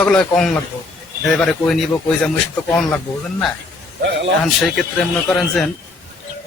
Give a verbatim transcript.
কম লাগবো, ড্রাইভারে কই নিব কই যাবো সব তো কম লাগবো, বুঝলেন না? এখন সেই ক্ষেত্রে মনে করেন যে